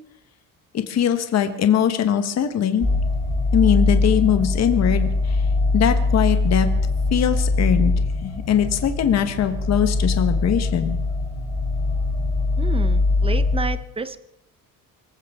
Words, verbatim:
It feels like emotional settling. I mean, the day moves inward. That quiet depth feels earned, and it's like a natural close to celebration. Hmm, late night pers-